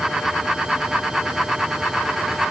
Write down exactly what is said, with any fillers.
(no speech)